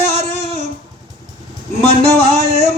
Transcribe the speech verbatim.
मनवाए